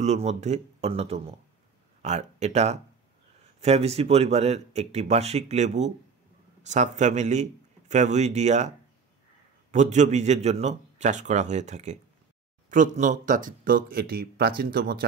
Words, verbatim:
গুলোর মধ্যে অন্যতম, আর এটা ফ্যাবেসি পরিবারের একটি বার্ষিক লেবু সাবফ্যামিলি ফ্যাভয়েডিয়া ভোজ্য বীজের জন্য চাষ করা হয়ে থাকে। প্রত্নতাত্ত্বিক এটি প্রাচীনতম